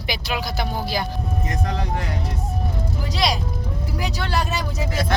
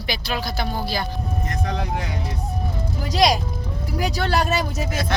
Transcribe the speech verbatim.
Petrol खत्म हो गया। कैसा लग रहा है एलिस? मुझे तुम्हें जो लग रहा है मुझे भी